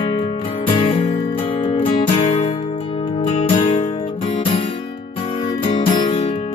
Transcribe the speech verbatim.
(no speech)